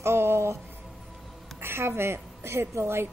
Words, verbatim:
all haven't hit the like